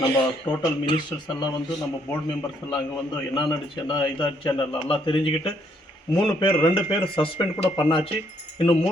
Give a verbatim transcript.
நம்ம total ministers எல்லாம் வந்து நம்ம போர்டு மெம்பர்ஸ் எல்லாம் அங்கே வந்து என்ன நடிச்சு என்ன இதாச்சு எல்லாம் தெரிஞ்சுக்கிட்டு மூணு பேர் ரெண்டு பேர் சஸ்பெண்ட் கூட பண்ணாச்சு. இன்னும்